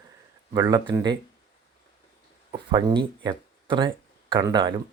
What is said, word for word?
വെള്ളത്തിൻ്റെ ഭംഗി എത്ര കണ്ടാലും